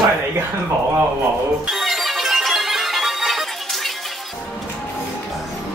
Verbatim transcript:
都係你間房啊，好唔好？